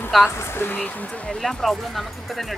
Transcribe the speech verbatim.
cast ഡിസ്ക്രിമിനേഷൻസും എല്ലാം problem നമുക്കിപ്പോൾ തന്നെ